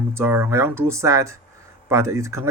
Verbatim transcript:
the Rangyangzhou site, but it can